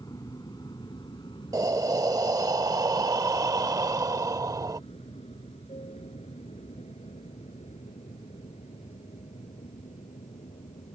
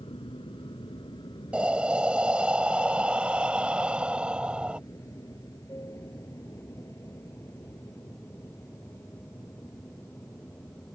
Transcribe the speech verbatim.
(no speech)